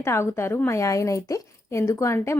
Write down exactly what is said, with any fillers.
తాగుతారు. మా ఆయన అయితే ఎందుకు అంటే